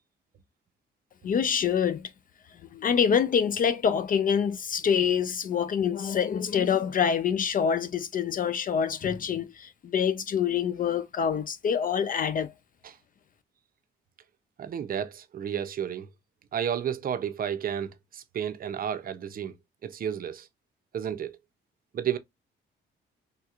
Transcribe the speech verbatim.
You should. And even things like talking and stays, walking ins- instead of driving short distance or short stretching, breaks during work counts, they all add up. I think that's reassuring. I always thought if I can't spend an hour at the gym, it's useless, isn't it? But even